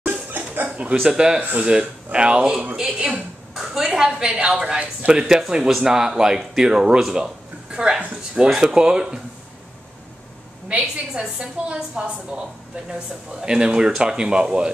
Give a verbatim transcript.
Who said that? Was it Al? It, it, it could have been Albert Einstein. But it definitely was not like Theodore Roosevelt. Correct. What correct. was the quote? Make things as simple as possible, but no simpler. And then we were talking about what?